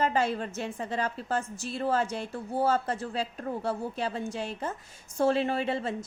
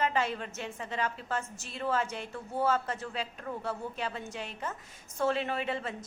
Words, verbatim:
का डाइवर्जेंस अगर आपके पास जीरो आ जाए तो वो आपका जो वेक्टर होगा वो क्या बन जाएगा, सोलेनोइडल बन